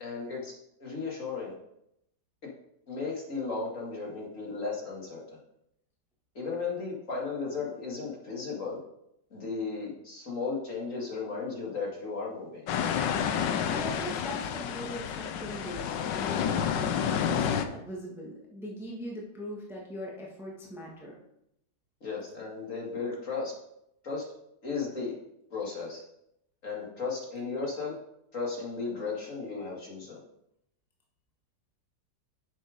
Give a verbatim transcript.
and it's reassuring. It makes the long term journey feel less uncertain. Even when the final result isn't visible, the small changes reminds you that you are moving. I think that's the beauty of sustainability. Results aren't visible, they give you the proof that your efforts matter. Yes, and they build trust. Trust is the process, and trust in yourself, trust in the direction you have chosen.